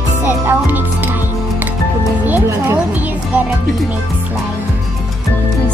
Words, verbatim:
Set our mix line. It is gonna be mix line.